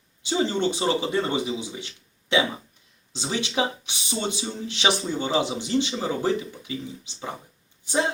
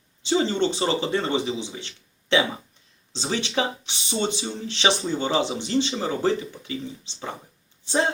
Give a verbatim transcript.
Сьогодні урок сорок один розділу звички. Тема. Звичка в соціумі щасливо разом з іншими робити потрібні справи. Це